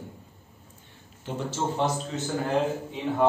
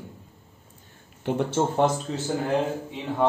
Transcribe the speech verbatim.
तो बच्चों first question है, इन